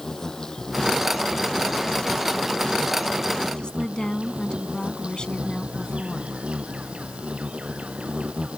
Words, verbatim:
Slid down onto the rock where she had knelt before.